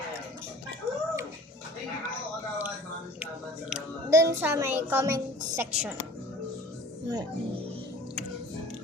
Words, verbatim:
dun sa may comment section. Hmm.